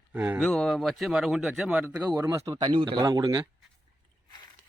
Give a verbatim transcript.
வச்சு மரம் கொண்டு வச்சு மரத்துக்கு ஒரு மாதத்துக்கு தண்ணி ஊற்றலாம் கொடுங்க.